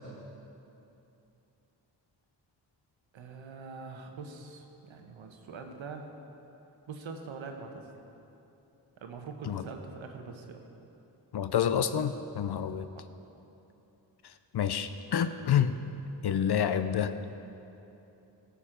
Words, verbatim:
آه بص، يعني هو السؤال ده، بص يا اسطى، هو لاعب معتزل. المفروض كنت مع- سألته في الآخر بس يلا. معتزل اصلا، يا نهار ابيض. اه. ماشي. اللاعب ده